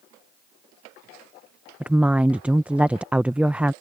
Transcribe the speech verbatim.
But mind, don't let it out of your hand.